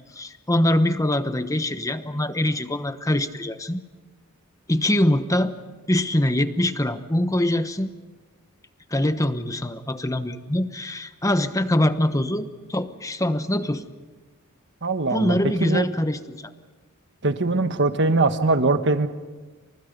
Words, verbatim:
Onları mikrodalgada geçireceksin. Onlar eriyecek. Onları karıştıracaksın. iki yumurta, üstüne yetmiş gram un koyacaksın. Galeta unuydu sanırım. Hatırlamıyorum bunu. Azıcık da kabartma tozu. Top, sonrasında tuz. Allah Onları Allah. bir Peki, güzel karıştıracaksın. Peki bunun proteini aslında lor peynir